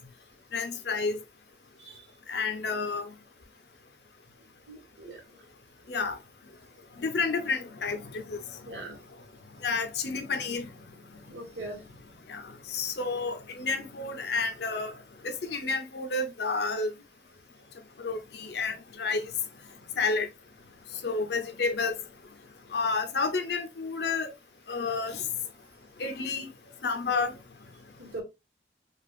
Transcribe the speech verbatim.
French fries, and uh, Yeah. yeah, different different types dishes. Yeah. Yeah, chili paneer. Okay. Yeah, so Indian food and uh, basic Indian food is dal, chap- roti, and rice, salad. So vegetables. Uh, South Indian food, uh, uh, idli, sambar.